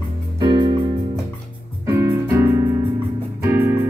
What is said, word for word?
(no speech)